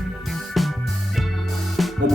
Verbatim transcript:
(no speech)